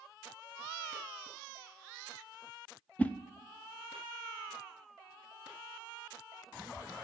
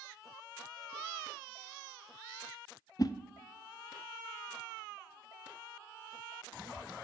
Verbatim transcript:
(no speech)